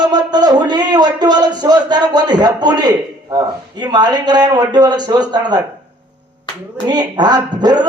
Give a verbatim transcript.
ಮತ್ತದ ಹುಲಿ ಒಡ್ಡಿ ಒಳಗ್ ಶಿವಸ್ಥಾನಕ್ ಒಂದ್ ಹೆಪ್ಪುಲಿ ಈ ಮಾಳಿಂಗರಾಯನ ಒಡ್ಡಿ ಒಳಗ್ ಶಿವಸ್ಥಾನದಾಗ ನೀ ಹಾ